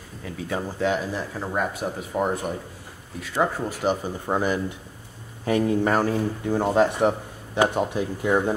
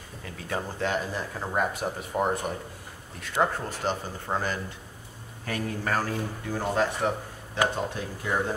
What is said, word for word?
and be done with that. And that kind of wraps up as far as like the structural stuff in the front end, hanging, mounting, doing all that stuff. That's all taken care of. Then